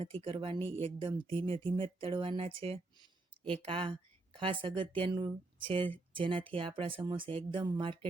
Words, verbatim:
નથી કરવાની, એકદમ ધીમે ધીમે જ તળવાના છે. એક આ ખાસ અગત્યનું છે જેનાથી આપણા સમોસા એકદમ માર્કેટ